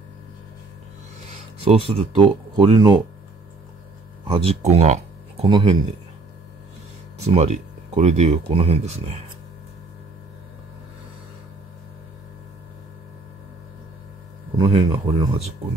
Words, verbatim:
そうすると、堀の端っこがこの辺に、つまり、これでいうこの辺ですね。この辺が堀の端っこに